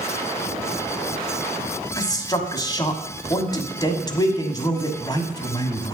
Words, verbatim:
I struck a sharp, pointed dead twig and drove it right through my